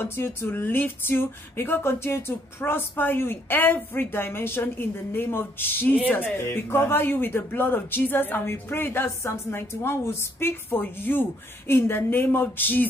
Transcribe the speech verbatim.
continue to lift you. May God continue to prosper you in every dimension in the name of Jesus. Amen. We cover you with the blood of Jesus. Amen. And we pray that Psalms ninety-one will speak for you in the name of Jesus.